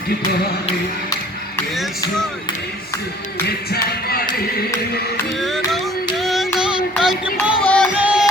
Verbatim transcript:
Yesu,